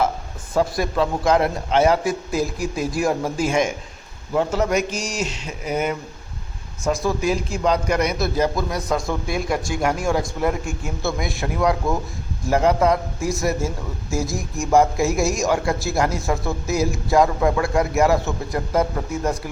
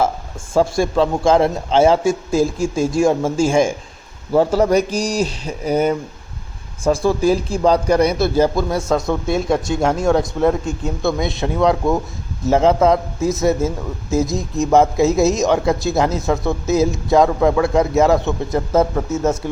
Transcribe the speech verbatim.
सबसे प्रमुख कारण आयातित तेल की तेज़ी और मंदी है। गौरतलब है कि सरसों तेल की बात कर रहे हैं तो जयपुर में सरसों तेल, कच्ची घानी और एक्सप्लोरर की कीमतों में शनिवार को लगातार तीसरे दिन तेज़ी की बात कही गई और कच्ची घानी सरसों तेल चार रुपये बढ़कर ग्यारह सौ पचहत्तर प्रति दस किलो